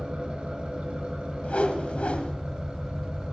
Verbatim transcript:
(no speech)